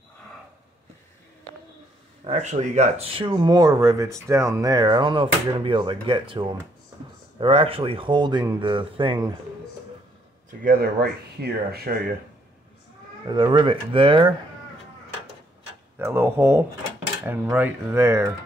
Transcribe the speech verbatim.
Actually, you got two more rivets down there. I don't know if you're going to be able to get to them. They're actually holding the thing together right here. I'll show you. There's a rivet there, that little hole, and right there.